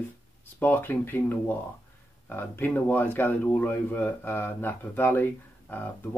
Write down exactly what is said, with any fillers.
Sparkling Pinot Noir. Uh, the Pinot Noir is gathered all over uh, Napa Valley. Uh, the